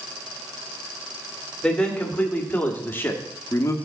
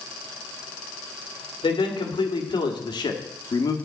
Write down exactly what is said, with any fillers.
They then completely pillage the ship, remove